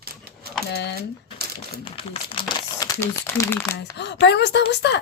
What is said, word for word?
Then open the piece. It's too screwy, guys. Brian, what's that? What's that?